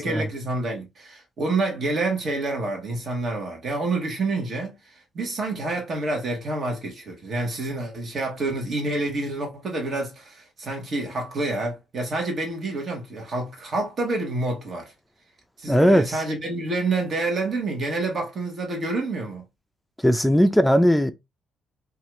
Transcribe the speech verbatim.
tekerlekli sandalye. Onunla gelen şeyler vardı, insanlar vardı. Yani onu düşününce biz sanki hayattan biraz erken vazgeçiyoruz. Yani sizin şey yaptığınız, iğnelediğiniz nokta da biraz sanki haklı ya. Ya sadece benim değil hocam. Halk, halkta böyle bir mod var. Siz e, Evet. sadece benim üzerinden değerlendirmeyin. Genele baktığınızda da görünmüyor mu? Kesinlikle hani